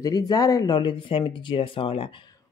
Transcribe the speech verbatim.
Utilizzare l'olio di semi di girasole,